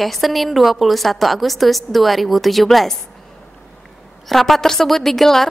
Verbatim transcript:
Senin dua puluh satu Agustus dua ribu tujuh belas. Rapat tersebut digelar